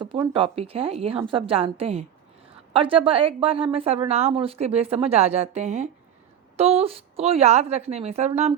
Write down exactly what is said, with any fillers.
महत्वपूर्ण टॉपिक है, ये हम सब जानते हैं। और जब एक बार हमें सर्वनाम और उसके भेद समझ आ जाते हैं तो उसको याद रखने में, सर्वनाम